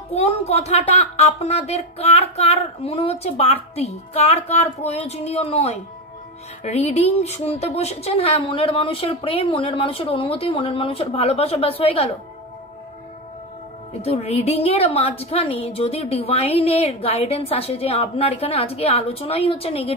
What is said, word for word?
কোন কথাটা আপনাদের কার কার মনে হচ্ছে বাড়তি, কার কার প্রয়োজনীয় নয়। রিডিং শুনতে বসেছেন, হ্যাঁ মনের মানুষের প্রেম, মনের মানুষের অনুমতি, মনের মানুষের ভালোবাসা, ব্যাস হয়ে গেল। কিন্তু রিডিং এর মাঝখানে যদি ডিভাইনের গাইডেন্স আসে যে আপনার এখানে আজকে আলোচনাই হচ্ছে নেগেটিভ